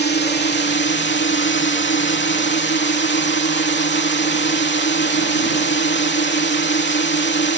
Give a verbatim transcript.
(no speech)